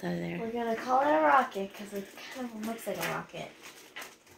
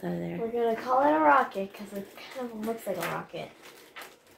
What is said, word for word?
out of there. We're gonna call it a rocket because it kind of looks like a rocket.